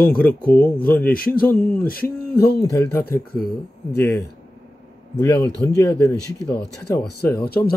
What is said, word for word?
그렇고 우선 이제 신선 신성 델타 테크 이제 물량을 던져야 되는 시기가 찾아왔어요. 점